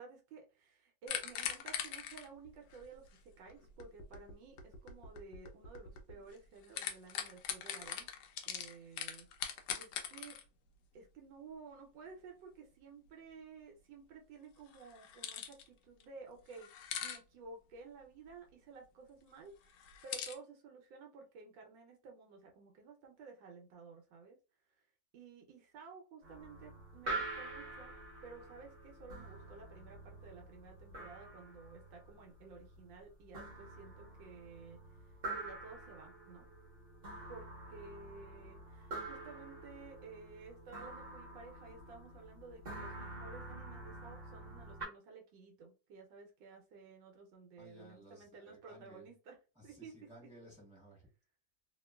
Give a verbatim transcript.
verdad es que eh, me encanta que no sea la única que odia los isekais, porque para mí es como de uno de los peores géneros del año después de Harem. Eh, es que, es que no, no puede ser, porque siempre, siempre tiene como, como esa actitud de, ok, me equivoqué en la vida, hice las cosas mal, pero todo se soluciona porque encarné en este mundo. O sea, como que es bastante desalentador, ¿sabes? Y, y Sao justamente me gustó mucho, pero ¿sabes qué? Solo me gustó la primera parte de la primera temporada, cuando está como en el original, y ya después siento que, que ya todo se va, ¿no? Porque justamente eh, estaba hablando con mi pareja y estábamos hablando de que los mejores animes de Sao son a los que no sale Kirito, que ya sabes que hacen otros donde, ah, ya, donde justamente los, él no es protagonista. Así sí, sí, sí, Angel es el mejor.